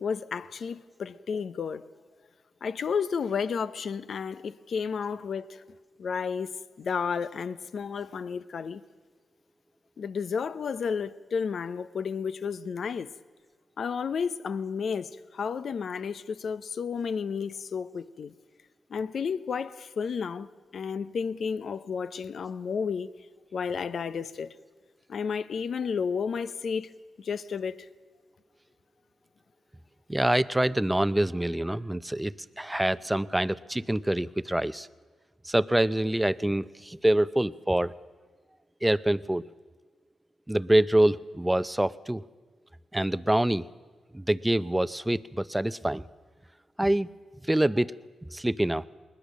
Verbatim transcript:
was actually pretty good. I chose the veg option and it came out with rice, dal, and small paneer curry. The dessert was a little mango pudding, which was nice. I always amazed how they managed to serve so many meals so quickly. I'm feeling quite full now and thinking of watching a movie while I digest it. I might even lower my seat just a bit. Yeah, I tried the non-veg meal, you know, means it's had some kind of chicken curry with rice. Surprisingly, I think flavorful for airplane food. The bread roll was soft too, and the brownie they gave was sweet but satisfying. I feel a bit sleepy now.